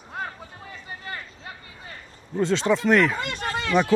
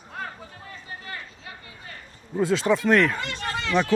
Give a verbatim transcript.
Друзі, штрафний на